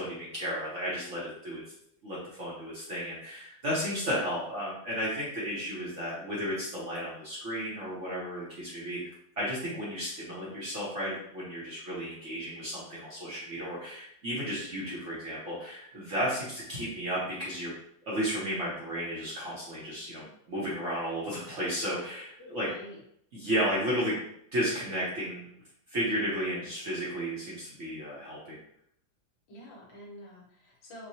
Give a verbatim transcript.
don't even care. Like I just let it do its let the phone do its thing, and that seems to help. Um, and I think the issue is that whether it's the light on the screen or whatever the case may be, I just think when you stimulate yourself, right, when you're just really engaging with something on social media or even just YouTube, for example, that seems to keep me up because you're, at least for me, my brain is just constantly just, you know, moving around all over the place. So, like, Right. yeah, like literally disconnecting figuratively and just physically seems to be uh, helping. Yeah, and uh, so